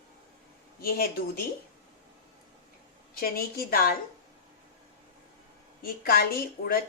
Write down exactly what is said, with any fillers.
ये है दूधी, चने की दाल, ये काली उड़द